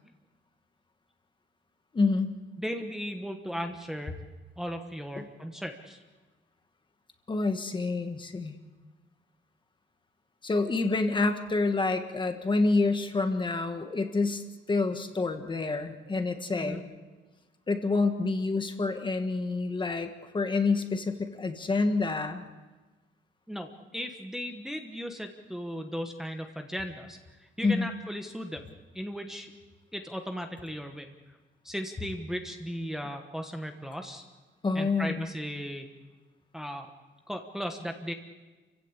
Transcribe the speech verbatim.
Mhm. They'll be able to answer all of your concerns. Oh, I see. I see. So even after like uh, twenty years from now, it is still stored there and it's safe. Mhm. It won't be used for any like for any specific agenda. No, if they did use it to those kind of agendas, you can Mhm. actually sue them, in which it's automatically your win, since they breached the uh, customer clause and Oh, privacy uh, co- clause that dictates